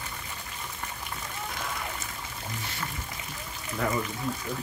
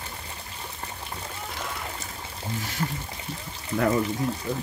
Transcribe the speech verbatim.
That was decent.